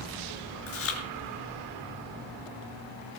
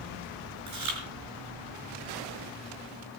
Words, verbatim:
(no speech)